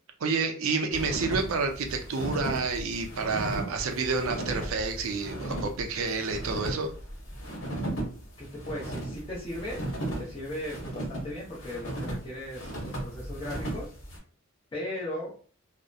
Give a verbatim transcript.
Oye, ¿y y me sirve para arquitectura y para hacer video en After Effects y o P G L y todo eso? ¿Qué te puedo decir? Sí te sirve, te sirve bastante bien porque lo que requiere es los procesos gráficos, pero